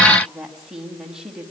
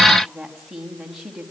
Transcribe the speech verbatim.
that scene, then she did